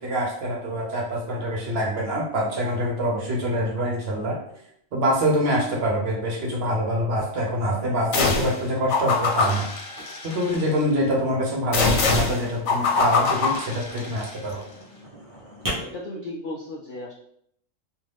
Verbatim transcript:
থেকে আসতে হয়তো বা চার পাঁচ ঘন্টা বেশি লাগবে না, পাঁচ ছয় ঘন্টার ভিতরে অবশ্যই চলে আসবে ইনশাল্লাহ। তো বাসেও তুমি আসতে পারো, বেশ কিছু ভালো ভালো বাস তো এখন আসতে, বাসে আসতে পারতে যে কষ্ট হবে তা না। তো তুমি যে কোনো যেটা তোমার কাছে ভালো হবে, যেটা তুমি পারো সেটা তুমি আসতে পারো। এটা তুমি ঠিক বলছো যে